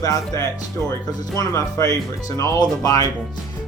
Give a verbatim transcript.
about that story because it's one of my favorites in all the Bible.